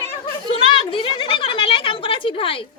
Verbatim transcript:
শুনো ধীরে ধীরে করে মেলায় কাম করা ছিট ভাই